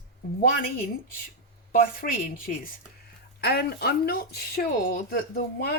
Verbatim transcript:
one inch by three inches. And I'm not sure that the one